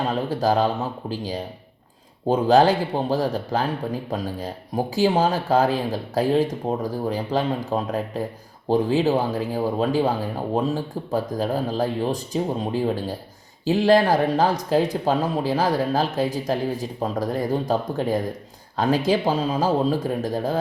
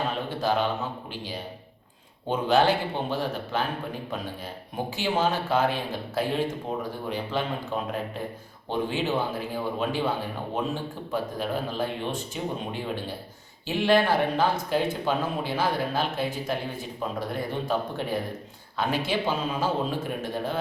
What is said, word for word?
அளவுக்கு தாராளமாக குடிங்க. ஒரு வேலைக்கு போகும்போது அதை பிளான் பண்ணி பண்ணுங்கள். முக்கியமான காரியங்கள் கையெழுத்து போடுறது, ஒரு எம்ப்ளாய்மெண்ட் கான்ட்ராக்டு, ஒரு வீடு வாங்குறீங்க, ஒரு வண்டி வாங்குறீங்கன்னா ஒன்றுக்கு பத்து தடவை நல்லா யோசித்து ஒரு முடிவு எடுங்க. இல்லை நான் ரெண்டு நாள் கழித்து பண்ண முடியும்னா அது ரெண்டு நாள் கழித்து தள்ளி வச்சுட்டு பண்ணுறதுல எதுவும் தப்பு கிடையாது. அன்றைக்கே பண்ணணுன்னா ஒன்றுக்கு ரெண்டு தடவை